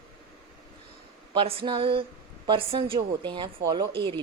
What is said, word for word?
personal person जो होते हैं फॉलो ए